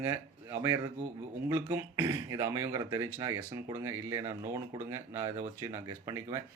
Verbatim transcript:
அமையறதுக்கு உங்களுக்கும் இது அமையுங்கிற தெரிஞ்சுன்னா எஸ்ன்னு கொடுங்க, இல்லைன்னா நோன்னு கொடுங்க. நான் இதை வச்சு நான் கெஸ் பண்ணிக்குவேன்.